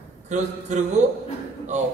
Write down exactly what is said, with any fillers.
그러, 그리고 어,